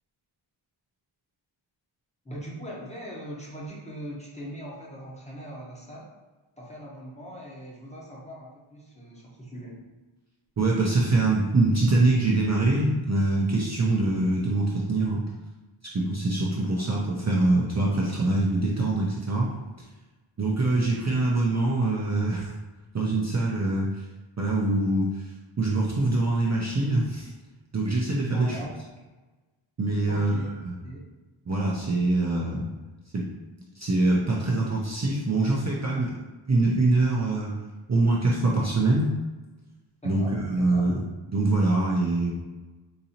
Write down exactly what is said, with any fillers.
Bah, du coup, Hervé, euh, tu m'as dit que tu t'es mis en fait à t'entraîner à la salle. Tu as fait un abonnement et je voudrais savoir un peu plus euh, sur ce sujet. Ouais, bah ça fait un- une petite année que j'ai démarré. La question de, de m'entretenir, hein. Parce que bon, c'est surtout pour ça, pour faire, euh, tu vois, après le travail, me détendre, et cetera. Donc euh, j'ai pris un abonnement euh, dans une salle, euh, voilà, où, où je me retrouve devant les machines. Donc j'essaie de faire des Ouais, choses, mais ok. euh, Ok. voilà, c'est euh, c'est c'est euh, pas très intensif. Bon, j'en fais quand même une, une heure euh, au moins quatre fois par semaine. Donc D'accord, d'accord. euh, donc voilà. Et